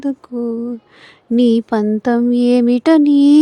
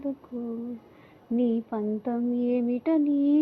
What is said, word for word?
నీ పంతం ఏమిటో నీ